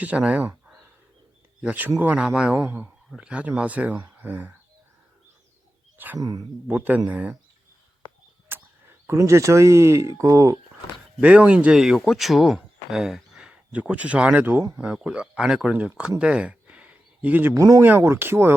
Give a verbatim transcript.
잖아요. 이거 증거가 남아요. 이렇게 하지 마세요. 예. 참 못됐네. 그리고 이제 저희 그 매형 이제 이거 고추, 예. 이제 고추 저 안에도 예, 안에 거는 이제 큰데 이게 이제 무농약으로 키워요.